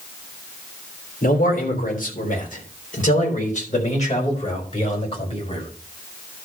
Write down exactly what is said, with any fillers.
No more immigrants were met until I reached the main traveled route beyond the Columbia River.